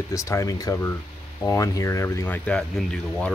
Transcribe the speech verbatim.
this timing cover on here and everything like that, and then do the water